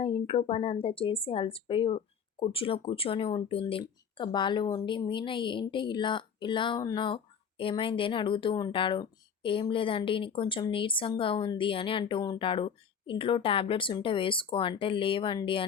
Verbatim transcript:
ఇంట్లో పని అంతా చేసి అలసిపోయి కుర్చీలో కూర్చొని ఉంటుంది. ఇక బాలు ఉండి, మీనా ఏంటి ఇలా ఇలా ఉన్నావు, ఏమైంది అని అడుగుతూ ఉంటాడు. ఏం లేదండి, కొంచెం నీరసంగా ఉంది అని అంటూ ఉంటాడు. ఇంట్లో టాబ్లెట్స్ ఉంటే వేసుకో అంటే లేవండి అని